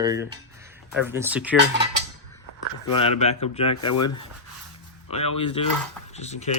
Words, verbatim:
Everything's secure. If you want to add a backup jack, I would. I always do, just in case.